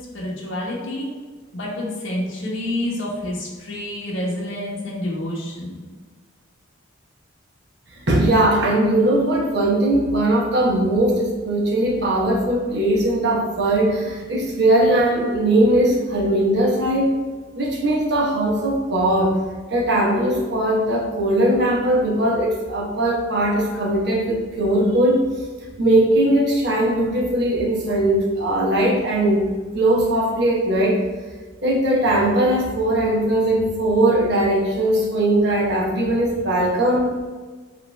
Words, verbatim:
spirituality, but with centuries of history, resilience, and devotion. Yeah, and you know what? One thing, one of the most spiritually powerful place in the world, its real name, name is Harminder Sahib, which means the house of God. The temple is called the Golden Temple because its upper part is covered with pure gold, making it shine beautifully in sunlight and glow softly at night. Like the temple has four entrances in four directions, showing that everyone is welcome